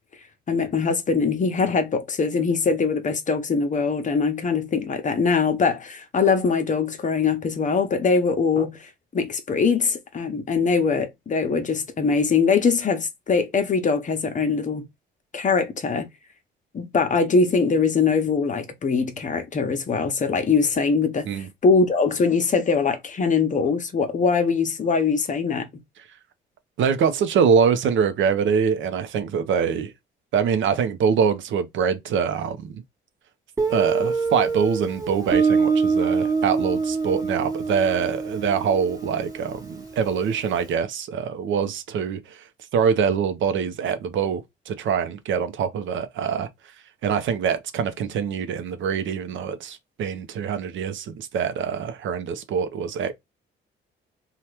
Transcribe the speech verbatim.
I met my husband and he had had boxers and he said they were the best dogs in the world. And I kind of think like that now, but I love my dogs growing up as well, but they were all mixed breeds, um, and they were, they were just amazing. They just have, they, every dog has their own little character, but I do think there is an overall like breed character as well. So like you were saying with the mm. bulldogs, when you said they were like cannonballs, what, why were you, why were you saying that? They've got such a low center of gravity, and I think that they, I mean, I think bulldogs were bred to um, uh, fight bulls and bull baiting, which is a outlawed sport now. But their their whole like um, evolution, I guess, uh, was to throw their little bodies at the bull to try and get on top of it. Uh, and I think that's kind of continued in the breed, even though it's been two hundred years since that uh, horrendous sport was at